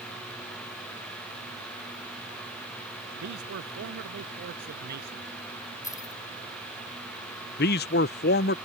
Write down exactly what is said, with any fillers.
These were formidable forts of masonry. These were former